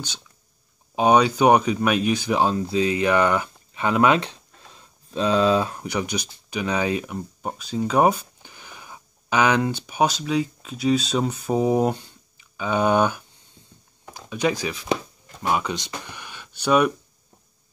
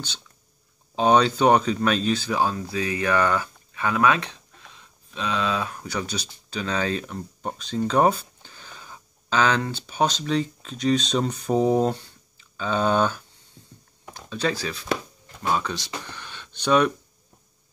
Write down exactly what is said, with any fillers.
I thought I could make use of it on the uh, Hanomag, uh, which I've just done a unboxing of, and possibly could use some for uh, objective markers. So